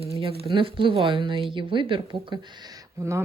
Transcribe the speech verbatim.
якби не впливаю на її вибір, поки вона